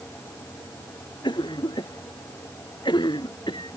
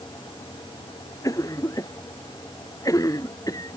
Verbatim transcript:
(no speech)